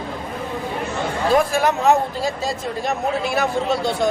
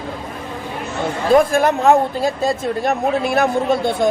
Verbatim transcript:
தோசை எல்லாம் மாவு ஊற்றுங்க, தேய்ச்சி விடுங்க. மூணுனீங்கன்னா முருகல் தோசை.